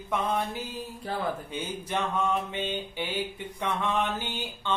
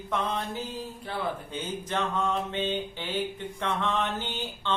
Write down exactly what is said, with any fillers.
पानी, क्या बात है। एक जहां में एक कहानी।